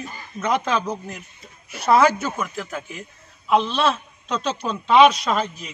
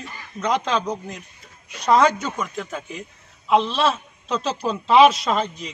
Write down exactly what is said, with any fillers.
ভ্রাতা ভগ্নির সাহায্য করতে থাকে, আল্লাহ ততক্ষণ তার সাহায্যে